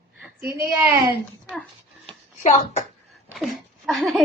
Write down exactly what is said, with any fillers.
Sino yan? Shock.